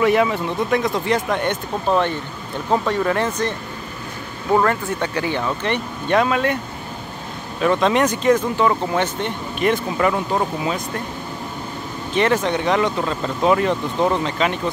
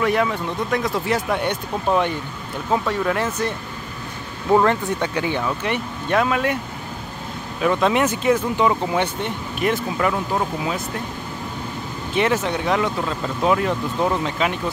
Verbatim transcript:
lo llames, cuando tú tengas tu fiesta, este compa va a ir. El compa yurerense, Bull Rentas y Taquería, ¿ok? Llámale. Pero también si quieres un toro como este, quieres comprar un toro como este, quieres agregarlo a tu repertorio, a tus toros mecánicos,